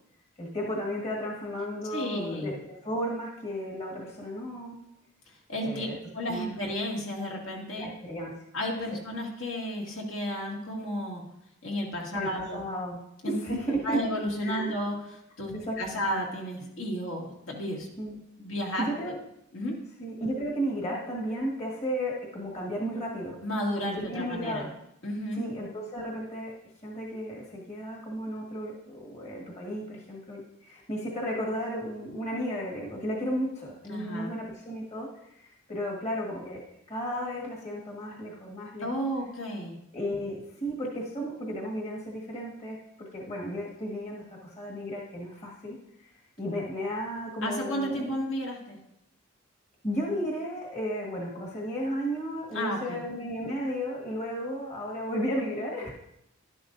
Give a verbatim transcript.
El tiempo también te va transformando Sí. de formas que la otra persona no. El Eh, tiempo, las mm, experiencias, de la repente experiencia, hay sí. personas que se quedan como en el En el pasado, pasado, entonces tú estás sí. evolucionando, tú estás Exacto. casada, tienes hijos, ta vies Mm, y yo creo viajaste ujú. sí, y yo creo que emigrar también te hace como cambiar muy rápido, Madurar de desde que otra has manera. emigrado. Ujú. Sí, entonces de repente gente que se queda como en otro en tu país, por ejemplo, me hiciste recordar u una amiga que tengo, que la quiero mucho, es muy Ajá. buena persona y todo, pero claro, como que cada vez la siento más lejos, más lejos. Okey. Eh, sí, porque somos porque tenemos vivencias diferentes, porque, bueno, yo estoy viviendo esta cosa de emigrar que no es fácil, y me me da ¿Hace cuánto tiempo como emigraste? Yo emigré, eh, bueno, como hace diez años, lo Ah, hice okey. año y medio, y luego ahora volví a emigrar.